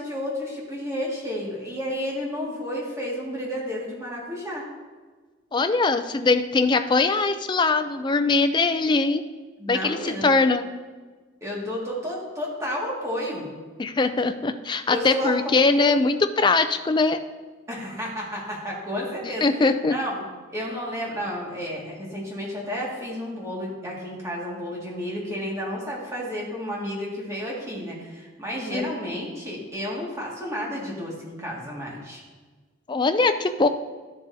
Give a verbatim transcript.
de outros tipos de recheio. E aí ele inovou e fez um brigadeiro de maracujá. Olha, você tem que apoiar esse lado gourmet dele, hein? Vai que ele se torna. Eu dou, dou, dou total apoio. Até porque, né? Muito prático, né? Com certeza. Não, eu não lembro. Não, é, recentemente até fiz um bolo aqui em casa, um bolo de milho, que ele ainda não sabe fazer para uma amiga que veio aqui, né? Mas geralmente eu não faço nada de doce em casa mais. Olha, que bom.